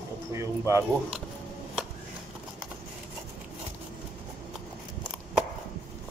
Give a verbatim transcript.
Ito po yung bago.